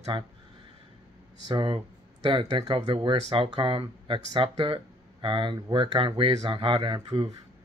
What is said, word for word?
time. So then think of the worst outcome, accept it, and work on ways on how to improve